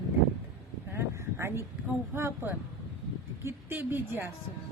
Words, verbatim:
आणि केव्हा पण किती बिजी असो